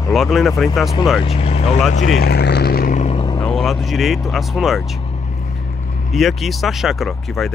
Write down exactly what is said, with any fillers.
Logo ali na frente tá a Asfo Norte, ao lado direito. Então ao lado direito, Asfo Norte. E aqui está a chácara, ó, que vai